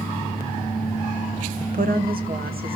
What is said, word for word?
Put on his glasses.